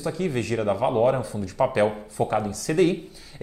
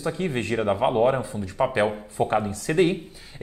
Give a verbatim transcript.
aqui, Veggira da Valora, um fundo de papel focado em C D I.